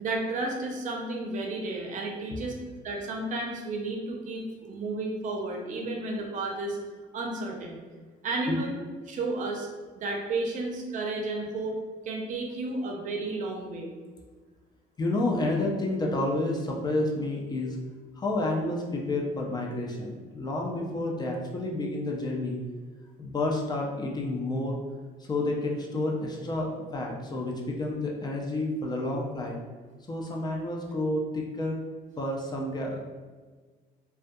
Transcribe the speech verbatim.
That trust is something very rare, and it teaches that sometimes we need to keep moving forward even when the path is uncertain. Animals show us that patience, courage, and hope can take you a very long way. You know, another thing that always surprises me is how animals prepare for migration. Long before they actually begin the journey, birds start eating more so they can store extra fat, so which becomes the energy for the long flight. So some animals grow thicker fur, some ga-